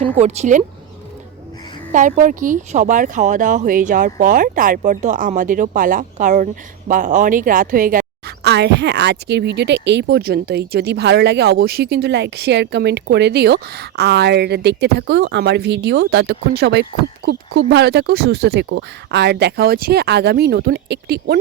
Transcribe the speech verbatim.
করছিলেন। তারপর কি সবার খাওয়া দাওয়া হয়ে যাওয়ার পর তারপর তো আমাদেরও পালা, কারণ অনেক রাত হয়ে গেছে। আর হ্যাঁ, আজকের ভিডিওটা এই পর্যন্তই। যদি ভালো লাগে অবশ্যই কিন্তু লাইক শেয়ার কমেন্ট করে দিও, আর দেখতে থাকো আমার ভিডিও। ততক্ষণ সবাই খুব খুব খুব ভালো থাকো, সুস্থ থেকো, আর দেখা হচ্ছে আগামী নতুন একটি